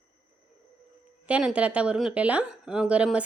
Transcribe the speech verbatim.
त्यानंतर आता वरून आपल्याला गरम मसाला